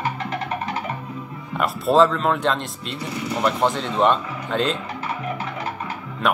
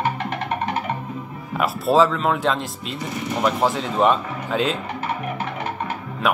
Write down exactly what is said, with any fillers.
Alors probablement le dernier speed, on va croiser les doigts. Allez.